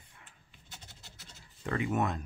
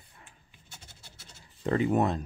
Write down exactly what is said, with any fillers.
thirty-one.